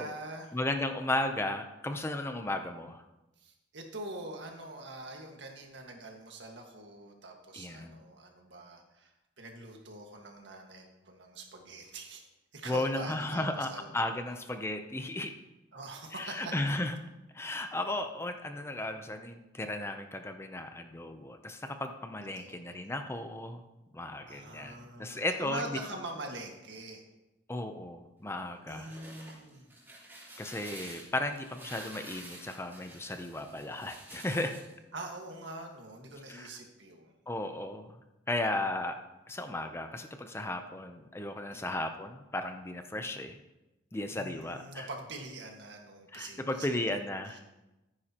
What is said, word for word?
Ah. Magandang umaga, kamusta naman ang umaga mo? Ito ano, ah, ayun kanina nag-almusal ako tapos Iyan. ano, ano ba, pinagluto ako ng nanay ko ng spaghetti. Ikaw Wow, ba, anong almusal mo? aga ng spaghetti. Oo. Ako o ano nag-aalmusal, yung tira namin kagabi na adobo ta's nakapagpamalengke na rin ako, mga ganyan. Ta's Ah, eto umaga hindi ka mamalengke? Oo, maaga. Hmm. Kasi para hindi pa masyadong mainit tsaka medyo sariwa pa lahat. Ah, oo nga 'no, hindi ko naisip yun. Oo, kaya sa umaga kasi kapag sa hapon, ayoko ng sa hapon parang 'di na fresh, eh, 'di na sariwa. Hmm, napagpilian na 'no, Napagpilian pising-pising. na.